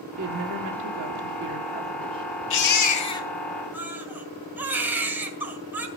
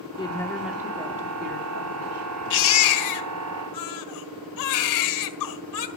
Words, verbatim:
You'll never mental God to fear of happiness.